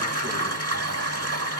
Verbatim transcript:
(no speech)